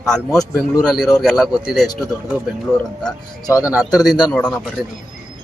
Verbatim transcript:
Almost ಬೆಂಗಳೂರಲ್ಲಿ ಇರೋರಿಗೆಲ್ಲ ಗೊತ್ತಿದೆ ಎಷ್ಟು ದೊಡ್ಡದು ಬೆಂಗಳೂರು ಅಂತ. ಸೊ ಅದನ್ನ ಹತ್ತಿರದಿಂದ ನೋಡೋಣ ಬರ್ರಿ.